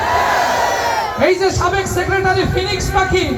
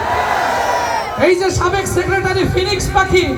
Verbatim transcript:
এই যে সাবেক সেক্রেটারি ফিনিক্স পাখি